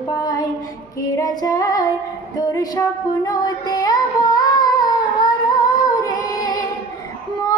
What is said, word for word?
পায় কেরা যায় তোর স্বপ্নতে আবার রে।